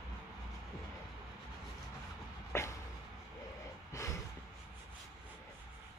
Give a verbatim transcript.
(no speech)